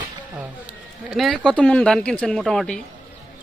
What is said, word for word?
এনে কত মন ধান কিনছেন মোটামুটি?